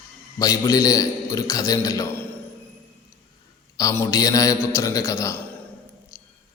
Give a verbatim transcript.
ബൈബിളിലെ ഒരു കഥയുണ്ടല്ലോ, ആ മുടിയനായ പുത്രൻ്റെ കഥ.